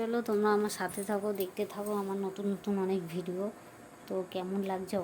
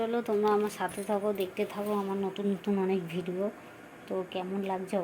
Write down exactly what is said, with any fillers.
চলো তোমরা আমার সাথে থাকো, দেখতে থাকো আমার নতুন নতুন অনেক ভিডিও। তো কেমন লাগছে